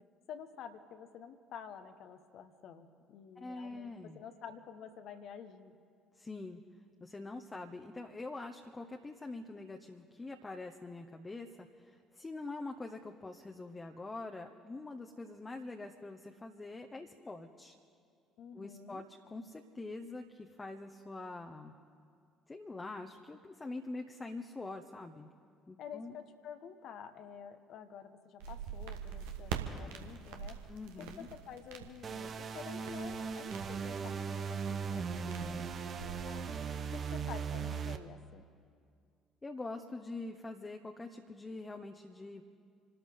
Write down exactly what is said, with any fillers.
Você não sabe, porque você não tá lá naquela situação, e realmente você É. não sabe como você vai reagir. Sim, você não sabe. Então eu acho que qualquer pensamento negativo que aparece na minha cabeça, se não é uma coisa que eu posso resolver agora, uma das coisas mais legais para você fazer é esporte. O Uhum. esporte com certeza que faz a sua sei lá, acho que o pensamento meio que sair no suor, sabe. Era isso que eu Então ia te perguntar, eh, agora você já passou por esse aquele momento, né, o que que Uhum. você faz hoje em dia? Porque que que você faz quando assim? Eu gosto de fazer qualquer tipo de realmente de